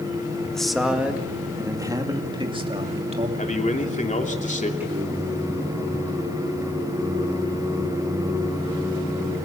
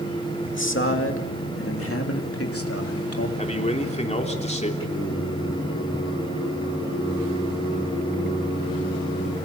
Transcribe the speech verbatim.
aside and having a pigsty. Have you anything else to say?